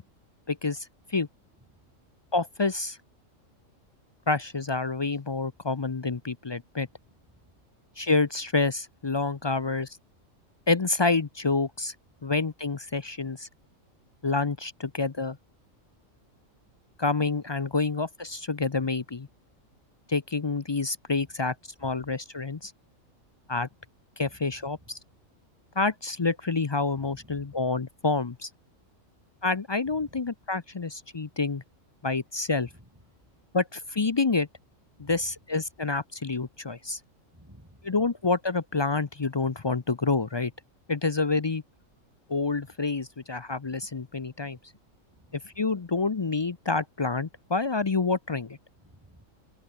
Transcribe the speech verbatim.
because few office crushes are way more common than people admit. Shared stress, long hours, inside jokes, venting sessions, lunch together, coming and going office together maybe, taking these breaks at small restaurants, at cafe shops. That's literally how emotional bond forms. And I don't think attraction is cheating by itself, but feeding it, this is an absolute choice. You don't water a plant you don't want to grow, right? It is a very old phrase which I have listened many times. If you don't need that plant, why are you watering it?